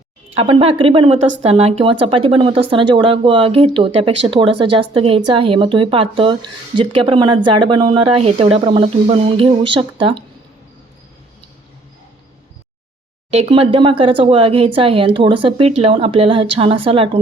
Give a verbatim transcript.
आपण भाकरी बनवत असताना किंवा चपाती बनवत असताना जेवढा गो घेतो त्यापेक्षा थोडंसं जास्त घ्यायचं आहे. मग तुम्ही पातळ जितक्या प्रमाणात जाड बनवणार आहे तेवढ्या प्रमाणात तुम्ही बनवून घेऊ शकता. एक मध्यम आकाराचा गोळा घ्यायचा आहे आणि थोडंसं पीठ लावून आपल्याला हा छान असा लाटून